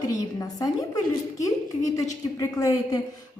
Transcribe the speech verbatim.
Потрібно самі пелюстки квіточки приклеїти